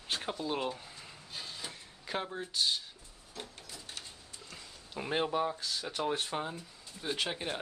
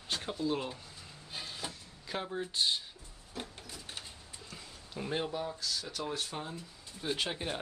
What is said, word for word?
Just a couple little cupboards, little mailbox. That's always fun. But check it out.